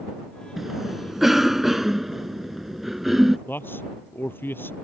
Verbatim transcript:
Thus, Orpheus